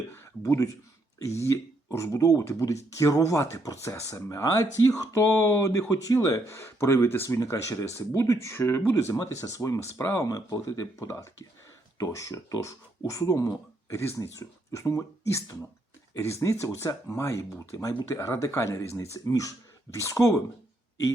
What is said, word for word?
будуть її розбудовувати, будуть керувати процесами. А ті, хто не хотіли проявити свої найкращі риси, будуть, будуть займатися своїми справами, платити податки тощо. Тож, усвідомимо різницю, усвідомимо істину. Різниця оця має бути, має бути радикальна різниця між військовим